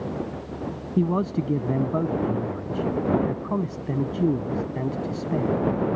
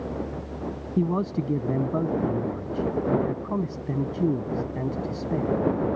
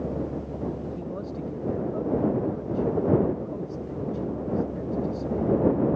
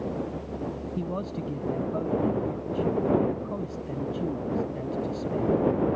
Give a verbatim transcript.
He was to give them both in marriage, and promised them jewels and to spare.